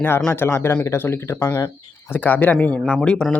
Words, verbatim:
என்ன அருணாச்சலம் அபிராமி கிட்ட சொல்லிக்கிட்டு இருப்பாங்க. அதுக்கு அபிராமி நான் முடிவு பண்ணணும்